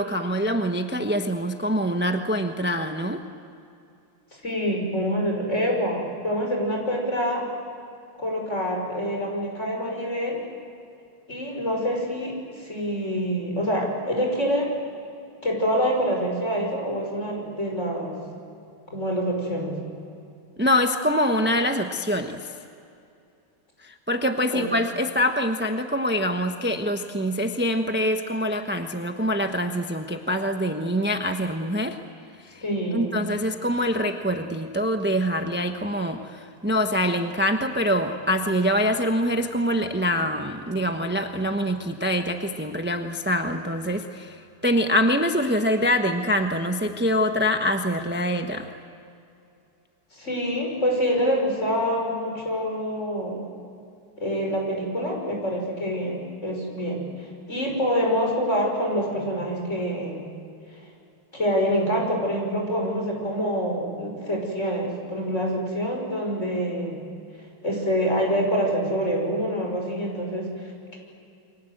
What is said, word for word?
Colocamos la muñeca y hacemos como un arco de entrada, ¿no? Sí, podemos hacer, epa, podemos hacer un arco de entrada, colocar eh, la muñeca de Maribel y no sé si, si, o sea, ella quiere que toda la decoración sea eso o es una de las, como de las opciones. No, es como una de las opciones. Porque pues Ok, igual estaba pensando como digamos que los quince siempre es como la canción o como la transición que pasas de niña a ser mujer. sí, Entonces es como el recuerdito, dejarle ahí como, no, o sea, el encanto, pero así ella vaya a ser mujer es como la, la, digamos, la, la muñequita de ella que siempre le ha gustado. Entonces, teni- a mí me surgió esa idea de encanto, no sé qué otra hacerle a ella. sí, pues si a ella le gusta mucho eh, la película, me parece que bien, es bien. Y podemos jugar con los personajes que, que hay en Encanto, por ejemplo, podemos hacer como secciones, por ejemplo, la sección donde este, hay decoración sobre uno o algo así, entonces